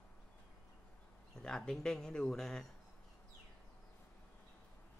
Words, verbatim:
จะอัดเด้งๆให้ดูนะฮะ